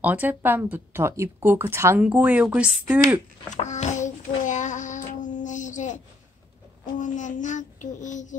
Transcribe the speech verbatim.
어젯밤부터 입고 그 장고예요, 글쓰. 아이고야, 오늘은 오늘 학교 일이